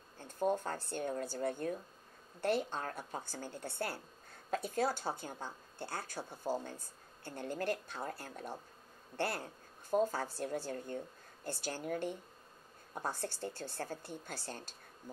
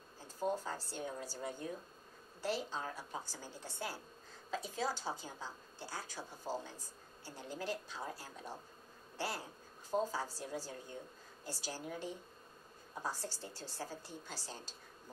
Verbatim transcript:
and four five zero zero U, they are approximately the same. But if you're talking about the actual performance in the limited power envelope, then four five zero zero U is generally about sixty to seventy percent